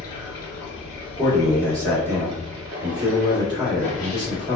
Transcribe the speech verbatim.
Accordingly, I sat down, and feeling rather tired and disinclined